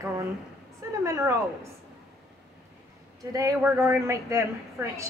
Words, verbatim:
on cinnamon rolls. Today we're going to make them French